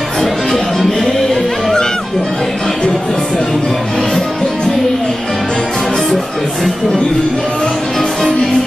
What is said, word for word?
Só que